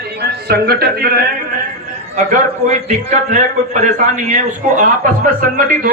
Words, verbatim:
संगठित रहे। अगर कोई दिक्कत है, कोई परेशानी है, उसको आपस में संगठित हो